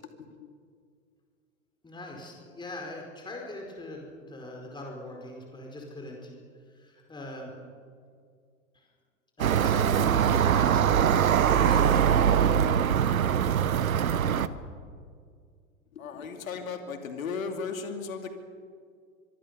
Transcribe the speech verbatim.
Nice. Yeah, I tried to get into the the God of War games, but I just couldn't. Um, I just Are, are you talking about like the newer versions of the